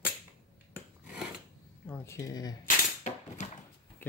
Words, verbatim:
โอเค